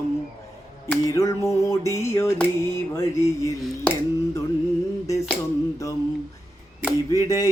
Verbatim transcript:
ഇരുൾ മൂടിയൊരീ വഴിയിൽ എന്തുണ്ട് സ്വന്തം ഇവിടെ